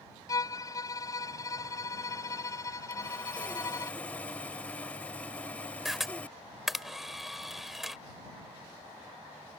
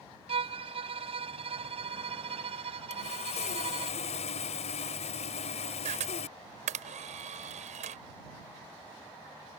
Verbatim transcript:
(no speech)